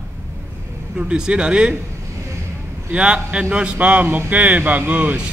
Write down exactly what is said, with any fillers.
nutrisi dari ya endosperm. Oke, bagus.